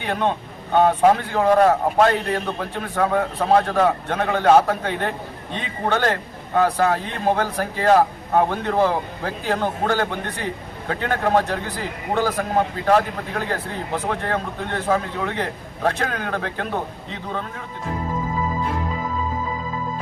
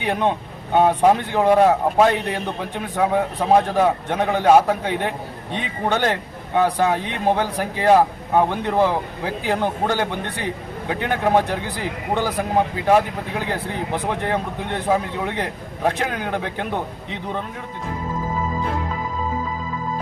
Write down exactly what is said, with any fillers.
ಸ್ವಾಮೀಜಿಗಳವರ ಅಪಾಯ ಇದೆ ಎಂದು ಪಂಚಮಿ ಸಮಾಜದ ಜನಗಳಲ್ಲಿ ಆತಂಕ ಇದೆ. ಈ ಕೂಡಲೇ ಈ ಮೊಬೈಲ್ ಸಂಖ್ಯೆಯ ಹೊಂದಿರುವ ವ್ಯಕ್ತಿಯನ್ನು ಕೂಡಲೇ ಬಂಧಿಸಿ ಕಠಿಣ ಕ್ರಮ ಜರುಗಿಸಿ ಕೂಡಲ ಸಂಗಮ ಪೀಠಾಧಿಪತಿಗಳಿಗೆ ಶ್ರೀ ಬಸವಜಯ ಮೃತ್ಯುಂಜಯ ಸ್ವಾಮೀಜಿಗಳಿಗೆ ರಕ್ಷಣೆ ನೀಡಬೇಕೆಂದು ಈ ದೂರನ್ನು ನೀಡುತ್ತಿದ್ದೇವೆ.